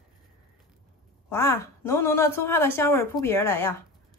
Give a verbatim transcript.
哇，浓浓的葱花的香味扑鼻而来呀！